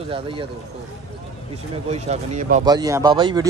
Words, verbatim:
ज़्यादा ही है दोस्तों, इसमें कोई शक नहीं है। बाबा जी हैं, बाबा जी वीडियो